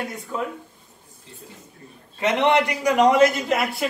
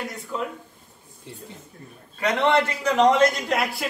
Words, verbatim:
is called converting the knowledge into action.